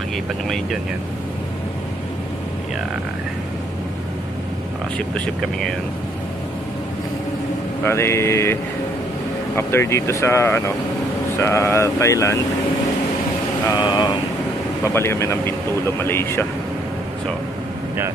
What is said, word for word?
Nakikita nyo ngayon dyan, yan. Yan. Naka-ship to ship kami ngayon. Bali, after dito sa, ano, sa Thailand, um, babalik kami ng Bintulu, Malaysia. So,